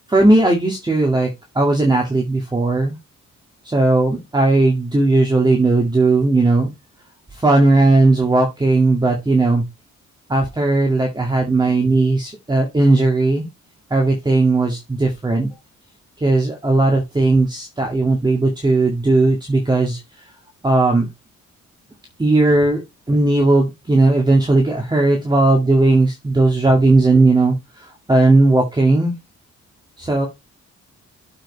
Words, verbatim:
For me, I used to like I was an athlete before, so I do usually know do you know fun runs, walking, but you know after like I had my knees uh, injury, everything was different because a lot of things that you won't be able to do. It's because um your knee will you know eventually get hurt while doing s- those joggings and you know and walking. So